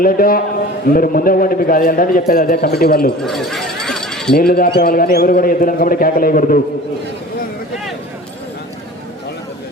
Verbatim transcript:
మీరు ముందే ఇవ్వండి, మీకు అది వెళ్ళడానికి చెప్పేది అదే కమిటీ వాళ్ళు. నీళ్లు దాపేవాళ్ళు కానీ ఎవరు కూడా ఎద్దులను కాబట్టి కేకలేయకూడదు.